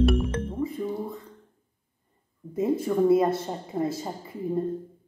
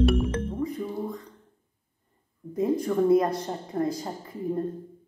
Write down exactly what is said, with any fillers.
Bonjour, belle journée à chacun et chacune.